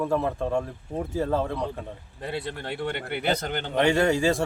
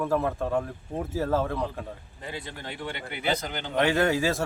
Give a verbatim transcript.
ಮಾಡ್ತಾವ್ರೆ ಅಲ್ಲಿ ಪೂರ್ತಿ ಎಲ್ಲ ಅವರೇ ಮಾಡ್ಕೊಂಡವ್ರೆ. ಬೇರೆ ಜಮೀನು ಐದೂವರೆ ಎಕರೆ ಇದೆ ಸರ್ವೆ ನಂಬರ್ ಐದೇ ಇದೇ